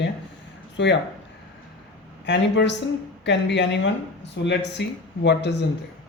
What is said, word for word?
So yeah, any person can be anyone. So let's see what is in there.